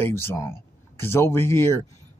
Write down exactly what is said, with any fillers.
safe zone. Because over here,